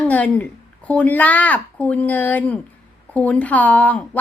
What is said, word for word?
เงินคูณลาภคูณเงินคูณทอง